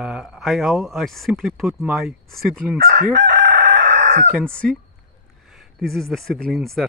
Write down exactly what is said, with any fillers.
Uh, I, I simply put my seedlings here, as you can see. This is the seedlings that